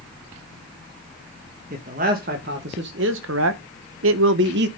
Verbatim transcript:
If the last hypothesis is correct, it will be